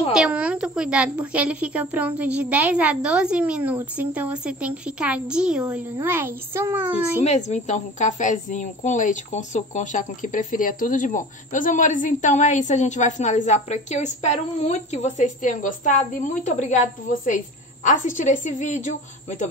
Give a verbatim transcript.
Ter muito cuidado, porque ele fica pronto de dez a doze minutos. Então, você tem que ficar de olho, não é isso, mãe? Isso mesmo. Então, com cafezinho, com leite, com suco, com chá, com o que preferir, é tudo de bom. Meus amores, então é isso. A gente vai finalizar por aqui. Eu espero muito que vocês tenham gostado. E muito obrigada por vocês assistirem esse vídeo. Muito obrigada.